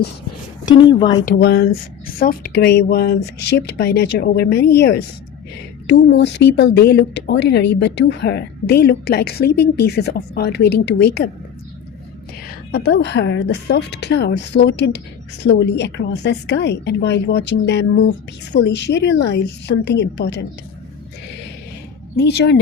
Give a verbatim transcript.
Tiny white ones, soft grey ones, shaped by nature over many years. To most people they looked ordinary, but to her they looked like sleeping pieces of art waiting to wake up. Above her, the soft clouds floated slowly across the sky, and while watching them move peacefully, she realized something important. Nature